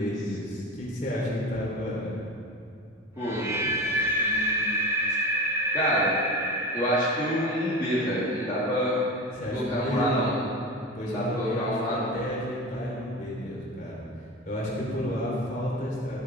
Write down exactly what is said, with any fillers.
Estes. O que que você acha que tá agora? Pô, hum, cara, eu acho que um, um B, velho. Não dá pra Você acha colocar um no A, B? não. Não Pois eu dá pra também colocar acho um que A, não. até ajeitaram no B mesmo, cara. Eu acho que pro A falta estratégia.